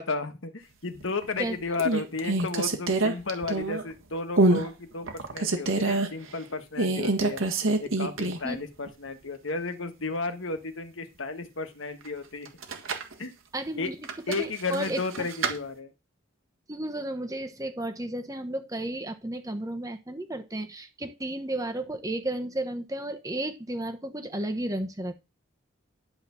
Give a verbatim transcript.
था कि दो तरह की दीवार होती है, एक तो वो तो सिंपल वाली जैसे दो लोग की दो personality, simple personality, entra a cassette y play. Stylish personality होती है, ऐसे कुछ दीवार भी होती है जो इनकी स्टाइलिश पर्सनैलिटी होती है। एक ही घर में दो तरह की दीवार है। सुनो सुनो मुझे इससे एक और चीज, जैसे हम लोग कई अपने कमरों में ऐसा नहीं करते हैं कि तीन दीवारों को एक रंग से रंगते हैं और एक दीवार को कुछ अलग ही रंग से रखते